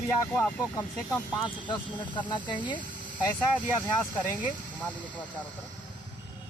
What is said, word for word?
क्रिया को आपको कम से कम पाँच से दस मिनट करना चाहिए। ऐसा यदि अभ्यास करेंगे, मान लीजिए थोड़ा चारों तरफ